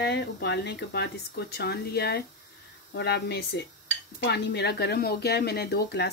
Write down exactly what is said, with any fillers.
है। उबालने के बाद इसको छान लिया है और अब मैं इसे पानी मेरा गर्म हो गया है। मैंने दो गिलास